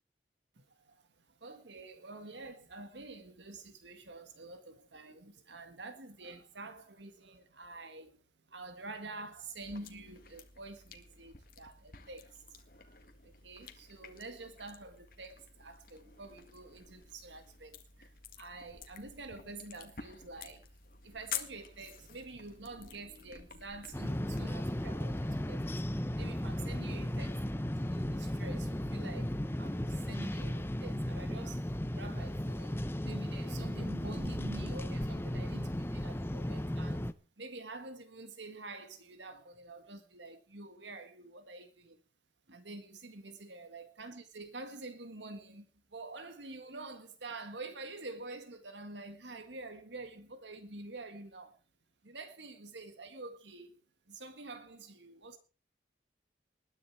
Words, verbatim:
Okay, well, yes, I've been in those situations a lot of times, and that is the exact reason I I would rather send you a voice message than a text. Okay, so let's just start from the text aspect before we go into the tone aspect. I am this kind of person that feels like if I send you a text, maybe you will not get the exact tone I want to get. Maybe if I'm sending you a text, you will be stressed. You feel like I'm sending you a text, and I just grab my phone. Maybe there's something bugging me, or there's something I need to be doing at the moment, and maybe I haven't even said hi to you that morning. I'll just be like, "Yo, where are you? What are you doing?" And then you see the message and you're like, can't you say can't you say good morning? But honestly, you will not understand. But if I use a voice note and I'm like, hi, where are you? Where are you? What are you doing? Where are you now? The next thing you will say is, are you okay? Is something happening to you? What's